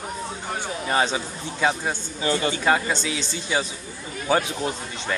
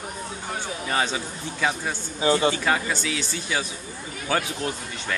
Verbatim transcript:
Ja, also die Karkassee ist sicher halb so groß wie die Schweiz.